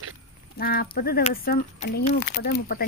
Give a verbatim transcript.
നാൽപ്പത് ദിവസം അല്ലെങ്കിൽ മുപ്പത് മുപ്പത്തഞ്ച്